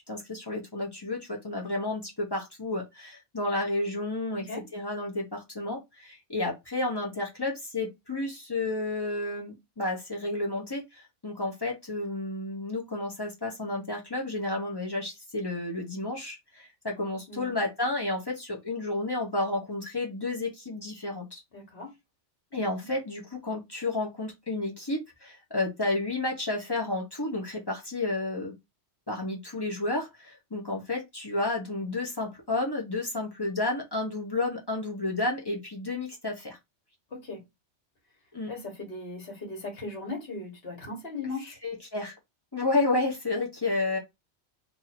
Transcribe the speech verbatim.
tu t'inscris sur les tournois que tu veux. Tu vois, tu en as vraiment un petit peu partout euh, dans la région, okay. et cetera, dans le département. Et après, en interclub, c'est plus... Euh, bah, c'est réglementé. Donc, en fait, euh, nous, comment ça se passe en interclub? Généralement, bah, déjà, c'est le, le dimanche. Ça commence tôt mmh. le matin. Et en fait, sur une journée, on va rencontrer deux équipes différentes. D'accord. Et en fait, du coup, quand tu rencontres une équipe, euh, tu as huit matchs à faire en tout, donc répartis euh, parmi tous les joueurs. Donc en fait, tu as donc deux simples hommes, deux simples dames, un double homme, un double dame, et puis deux mixtes à faire. Ok. Mm. Là, ça fait des, ça fait des sacrées journées, tu, tu dois être rincé le dimanche. C'est clair. Ouais, ouais, c'est vrai que... Euh...